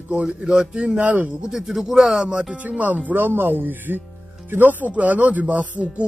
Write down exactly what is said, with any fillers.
ilo tinalo ukuthi tikula mati chimwa mvula mawizi tinofukula nondi mafuku